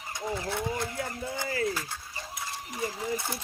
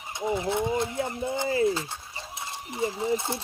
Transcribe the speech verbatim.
โอ้โหเยี่ยมเลยเยี่ยมเลยสุด